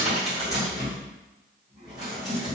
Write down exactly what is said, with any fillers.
(no speech)